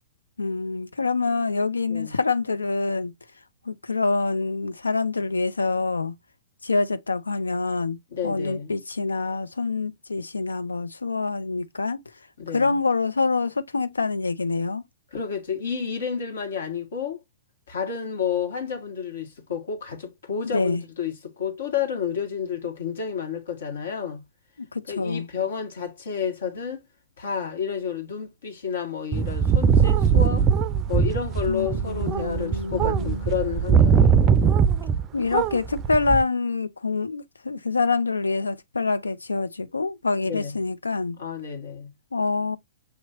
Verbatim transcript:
음, 그러면 여기 있는 네. 사람들은 뭐 그런 사람들을 위해서 지어졌다고 하면 뭐 네네. 눈빛이나 손짓이나 뭐 수어니까 네. 그런 거로 서로 소통했다는 얘기네요. 그러겠죠. 이 일행들만이 아니고 다른 뭐 환자분들도 있을 거고 가족 네, 보호자분들도 있을 거고 또 다른 의료진들도 굉장히 많을 거잖아요. 그러니까 이 그쵸. 병원 자체에서는 다 이런 식으로 눈빛이나 뭐 이런 손짓, 수어 뭐 이런 걸로 서로 대화를 주고받는 그런 환경이에요. 이렇게 특별한 공, 그 사람들을 위해서 특별하게 지어지고 막 네. 이랬으니까, 아, 네네. 어,